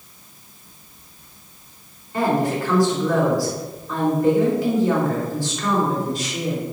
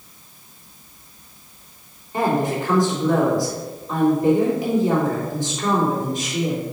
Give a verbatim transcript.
And if it comes to blows, I'm bigger and younger and stronger than she is.